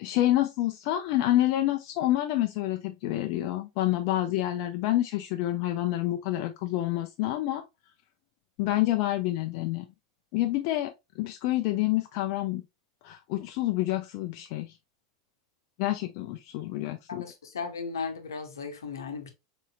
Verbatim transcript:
Şey nasılsa, hani, anneleri nasılsa onlar da mesela öyle tepki veriyor bana bazı yerlerde. Ben de şaşırıyorum hayvanların bu kadar akıllı olmasına ama bence var bir nedeni. Ya, bir de psikoloji dediğimiz kavram uçsuz bucaksız bir şey. Gerçekten uçsuz Ben de bucaksız. sosyal bilimlerde biraz zayıfım yani.